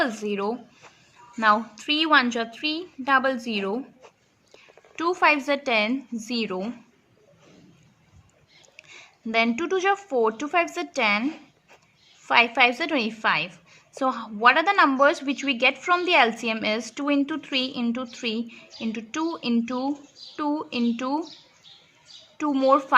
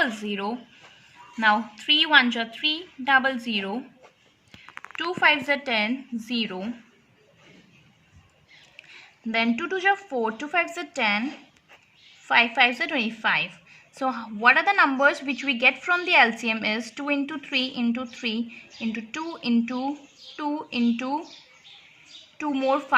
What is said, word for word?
zero. Now three ones are three, double zero. two fives are ten, zero. Then two twos are four, two fives are ten, five fives are twenty-five. So what are the numbers which we get from the L C M is two into three into three into two into two into two more five.